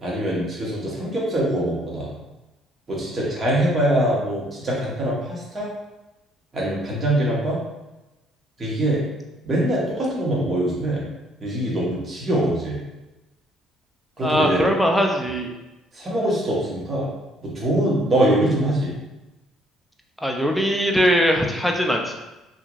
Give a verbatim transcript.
아니면 집에서 혼자 삼겹살 구워 먹거나 뭐 진짜 잘 해봐야 뭐 진짜 간단한 파스타 아니면 간장 계란밥. 근데 이게 맨날 똑같은 것만 먹어 요즘에. 이게 너무 지겨워 이제. 그렇다고 아, 이제 그럴만하지. 사 먹을 수도 없으니까 뭐 좋은 너가 요리 좀 하지. 아, 요리를 하- 하진 않지.